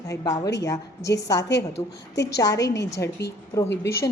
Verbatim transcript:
ભાઈ બાવળિયા જે સાથે હતું તે ચારેયને ઝડપી પ્રોહિબિશન